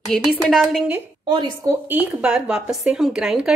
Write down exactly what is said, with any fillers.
ये भी इसमें डाल देंगे और इसको एक बार वापस से हम ग्राइंड कर